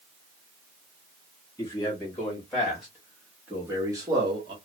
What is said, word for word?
If you have been going fast, go very slow